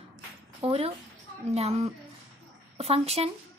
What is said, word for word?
ഒരു നം ഫംഗ്ഷൻ